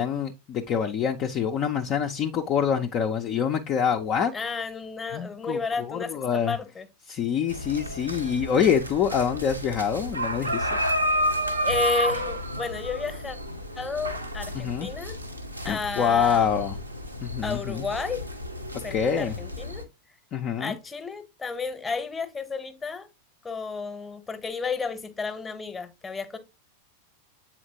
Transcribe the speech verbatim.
de que valían, qué sé yo, una manzana, cinco córdobas nicaragüenses. Y yo me quedaba, ¿what? Ah, una, muy Cinco barato, una sexta córdobas. parte. Sí, sí, sí. Y oye, ¿tú a dónde has viajado? No me dijiste. Eh, bueno, yo he viajado a Argentina, a, Wow. a Uruguay, Ok. cerquita de Argentina, Ujú. a Chile también. Ahí viajé solita con, porque iba a ir a visitar a una amiga que había